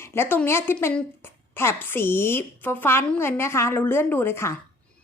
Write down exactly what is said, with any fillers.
แล้วตรงเนี้ยที่เป็นแถบสีฟ้าน้ำเงินนะคะเราเลื่อนดูเลยค่ะ